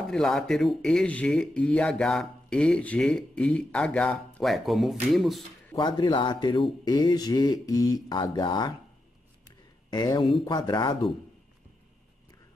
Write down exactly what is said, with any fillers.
quadrilátero E G I H, E G I H. Ué, como vimos, quadrilátero E G I H é um quadrado.